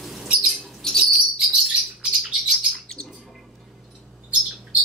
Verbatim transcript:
(no speech)